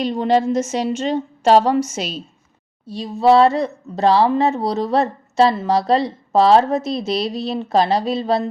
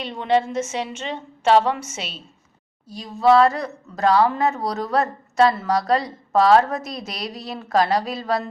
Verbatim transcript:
உணர்ந்து சென்று தவம் செய். இவ்வாறு பிராமணர் ஒருவர் தன் மகள் பார்வதி தேவியின் கனவில் வந்து